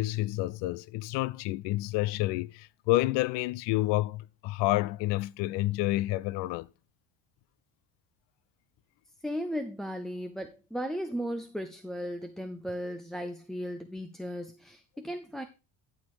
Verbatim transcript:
with success. It's not cheap, it's luxury. Going there means you worked hard enough to enjoy heaven on earth. Same with Bali, but Bali is more spiritual. The temples, rice field, beaches. You can find